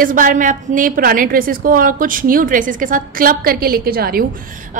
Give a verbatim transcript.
इस बार मैं अपने पुराने ड्रेसेस को और कुछ न्यू ड्रेसेस के साथ क्लब करके लेके जा रही हूँ।